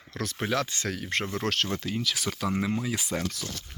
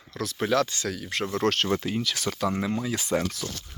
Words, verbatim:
розпилятися і вже вирощувати інші сорта немає сенсу.